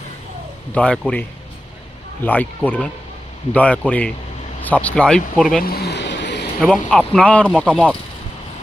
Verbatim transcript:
দয়া করে লাইক করবেন, দয়া করে সাবস্ক্রাইব করবেন এবং আপনার মতামত